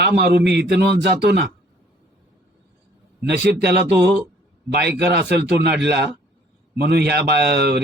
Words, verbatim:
का मारू मी इथून जातो ना. नशीब त्याला तो बायकर असेल तो नडला म्हणून ह्या